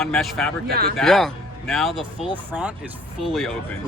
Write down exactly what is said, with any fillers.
mesh fabric yeah. that did that. Yeah. Now the full front is fully open.